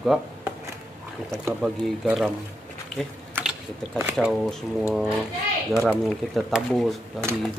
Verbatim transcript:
juga kita akan bagi garam. Oke, kita kacau semua garam yang kita tabur tadi